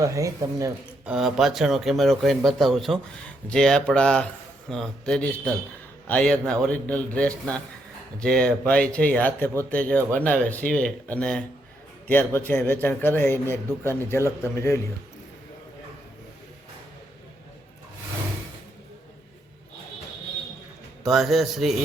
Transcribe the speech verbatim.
હે તમને પાછળનો કેમેરો કહીને બતાવું છું જે આપણા ટ્રેડિશનલ આયરના ઓરિજિનલ ડ્રેસના જે ભાઈ છે એ હાથે પોતે જ બનાવે સીવે અને ત્યાર પછી વેચાણ કરે એની એક દુકાનની ઝલક તમે જોઈ લ્યો. તો આ છે શ્રી